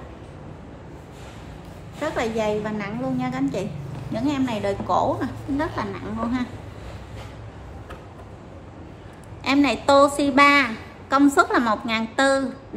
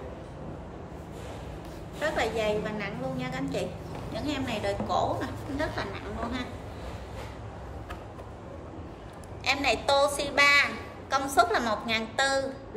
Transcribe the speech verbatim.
Rất là dày và nặng luôn nha các anh chị. Những em này đời cổ nè, rất là nặng luôn ha. Em này Toshiba, công suất là một ngàn tư trăm.